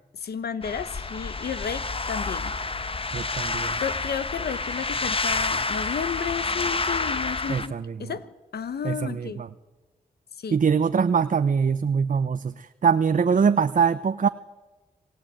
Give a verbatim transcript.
sin banderas y, y Rey también. Rey también. Pero creo que Rey es la que canta noviembre, sí, Esa misma. ¿Esa? Ah, esa ok. misma. Y Sí. tienen otras más también, ellos son muy famosos. También recuerdo que para esa época